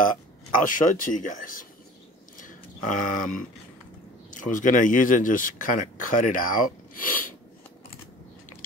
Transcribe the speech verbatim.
Uh, I'll show it to you guys. Um, I was going to use it and just kind of cut it out.